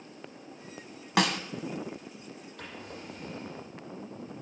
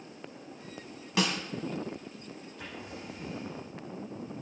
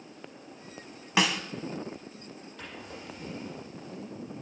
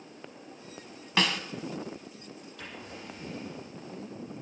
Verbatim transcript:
(no speech)